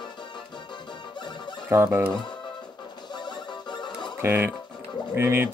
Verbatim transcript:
Garbo. Okay, we need